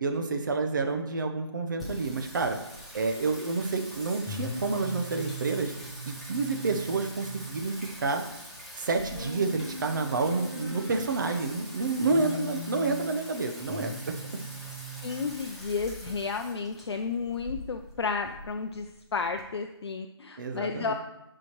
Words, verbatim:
Eu não sei se elas eram de algum convento ali, mas, cara, eh, eu eu não sei, não tinha como elas não serem freiras e quinze pessoas conseguirem ficar sete dias ali de carnaval no no personagem. Não não entra na não entra na minha cabeça, não entra. quinze dias realmente é muito pra pra um disfarce, assim, mas ó, Exatamente.